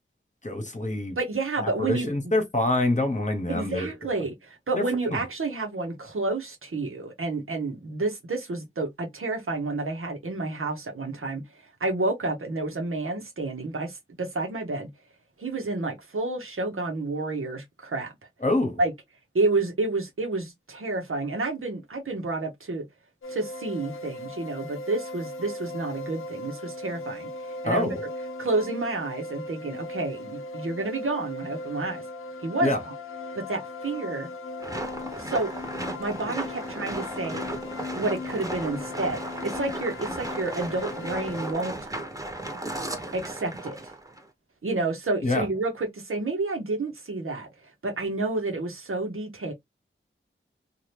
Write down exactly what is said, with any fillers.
ghostly But yeah, but when you apparitions. They're fine, don't mind them. They're Exactly, but they're when you fine. actually have one close to you, and and this this was the a terrifying one that I had in my house at one time. I woke up and there was a man standing by beside my bed. He was in like full Shogun warrior crap. Oh. Like it was it was it was terrifying. And I've been I've been brought up to to see things, you know, but this was this was not a good thing. This was terrifying. And I Oh. remember closing my eyes and thinking, okay, you're going to be gone when I open my eyes. He was Yeah. gone. But that fear, so my body kept trying to say what it could have been instead. It's like your it's like your adult brain won't accept it. You know, so so Yeah. you're real quick to say, maybe I didn't see that, but I know that it was so detailed